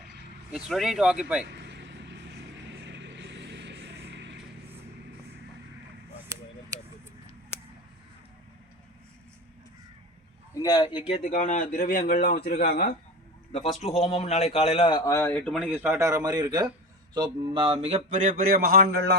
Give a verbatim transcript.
It's ready to occupy. இங்கே யஜ்யத்துக்கான திரவியங்கள்லாம் வச்சுருக்காங்க. இந்த ஃபஸ்ட்டு ஹோமம் நாளை காலையில் எட்டு மணிக்கு ஸ்டார்ட் ஆகிற மாதிரி இருக்குது. ஸோ மிகப்பெரிய பெரிய மகான்கள்லாம்